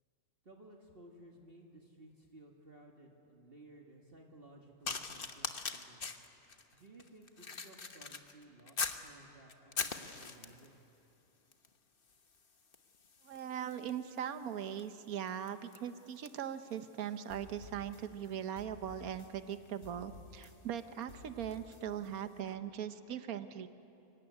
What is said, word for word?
Double exposures made the streets feel crowded and layered and psychological. Do you think digital photography lost some of that authenticity? Well, in some ways, yeah, because digital systems are designed to be reliable and predictable, but accidents still happen just differently.